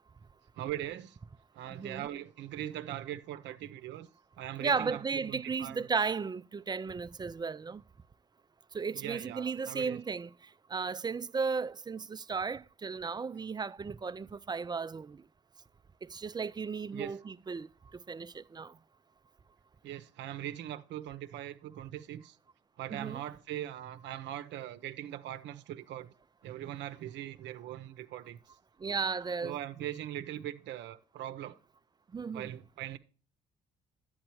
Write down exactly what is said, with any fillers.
Nowadays, uh, they have Hmm. increased the target for thirty videos. I am Yeah, reaching but up to they decrease the twenty-five. time to ten minutes as well, no? So it's Yeah, yeah. basically the same Nowadays, thing. Uh, since the since the start till now, we have been recording for five hours only. It's just like you need more yes, people to finish it now. yes. I am reaching up to twenty-five to twenty-six, but I am Mm-hmm. not. fa- Uh, I am not uh, getting the partners to record. Everyone are busy in their own recordings, Yeah, so there's. I am facing little bit uh, problem while finding.